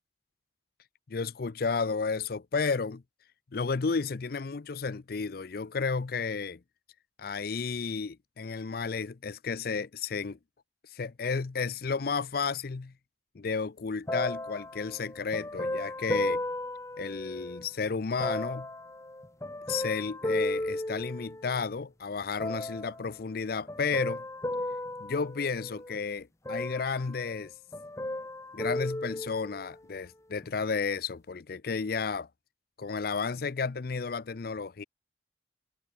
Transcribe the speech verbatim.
Yo he escuchado eso, pero lo que tú dices tiene mucho sentido. Yo creo que ahí en el mal es, es que se, se, se- es, es lo más fácil de ocultar cualquier secreto, ya que el ser humano se, eh, está limitado a bajar a una cierta profundidad, pero yo pienso que hay grandes grandes personas des- detrás de eso, porque es que ya con el avance que ha tenido la tecnología,